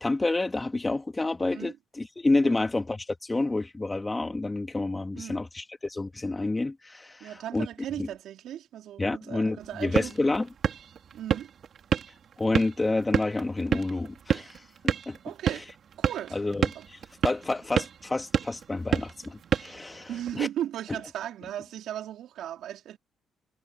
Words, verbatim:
Tampere, da habe ich auch Mhm. gearbeitet. Ich ich nenne dir mal einfach 'n paar Stationen, wo ich überall war und dann können wir mal 'n bisschen Mhm. auf die Städte so 'n bisschen eingehen. Ja, Und Tampere kenne ich tatsächlich, mal so ja, kurzer ein und kurzer Einblick. Jyväskylä Mhm. und, äh, dann war ich auch noch in Oulu. Okay, cool. Also, fa fa fast fast fast beim Weihnachtsmann. Wollte ich grad sagen, da hast dich aber so hochgearbeitet.